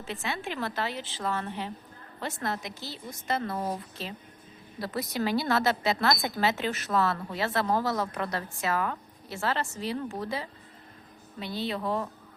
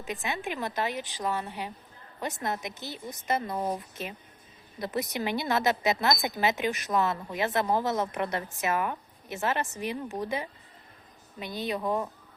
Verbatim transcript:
В епіцентрі мотають шланги. Ось на такій установці. Допустимо, мені треба п'ятнадцять метрів шлангу. Я замовила в продавця. І зараз він буде мені його